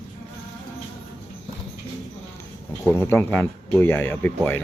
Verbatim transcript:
บางคนเขาต้องการตัวใหญ่เอาไปปล่อย